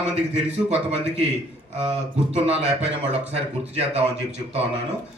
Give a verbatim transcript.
మందికి తెలుసు, కొంతమందికి గుర్తున్నా లేకపోయినా వాళ్ళు ఒకసారి గుర్తు చేద్దామని చెప్పి చెప్తా ఉన్నాను.